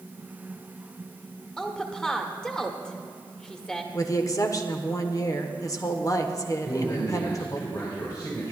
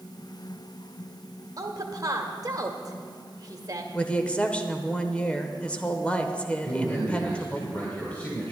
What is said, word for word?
Oh, Papa, don't, she said. With the exception of one year, his whole life is hid in impenetrable.